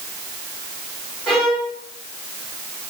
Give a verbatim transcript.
(no speech)